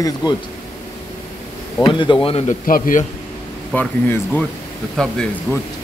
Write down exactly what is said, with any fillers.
is good. Only the one on the top here, parking here is good. The top there is good.